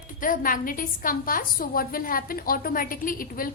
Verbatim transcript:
the magnetic compass, so what will happen? Automatically it will